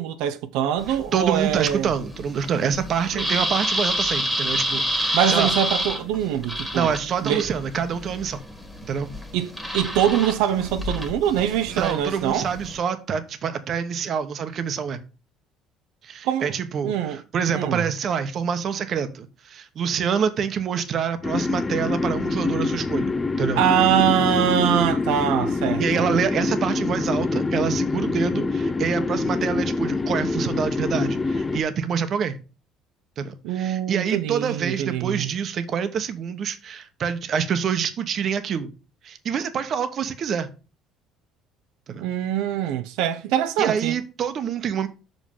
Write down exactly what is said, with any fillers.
mundo tá escutando? Todo mundo é... tá escutando, todo mundo tá escutando. Essa parte, tem uma parte que você tá sempre, entendeu? Tipo, mas essa missão é pra todo mundo? Tipo, não, é só da Luciana, cada um tem uma missão, entendeu? E, e todo mundo sabe a missão de todo mundo? Nem vem estranho, não, todo mundo não? sabe só até, tipo, até a inicial, não sabe o que a missão é. Como? É tipo, hum, por exemplo, hum. aparece, sei lá, informação secreta. Luciana tem que mostrar a próxima tela para um jogador da sua escolha, entendeu? Ah, tá, certo. E aí ela lê essa parte em voz alta, ela segura o dedo, e aí a próxima tela é tipo, qual é a função dela de verdade. E ela tem que mostrar pra alguém, entendeu? Hum, e aí toda entendi, vez, entendi. depois disso, tem quarenta segundos pra as pessoas discutirem aquilo. E você pode falar o que você quiser, entendeu? Hum, certo, interessante. E aí todo mundo tem uma...